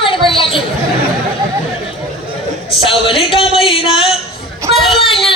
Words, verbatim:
सावली का महिना